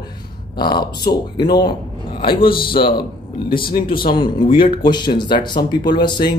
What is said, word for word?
Uh, so, you know, I was uh, listening to some weird questions that some people were saying